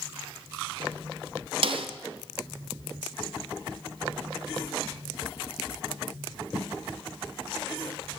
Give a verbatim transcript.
(no speech)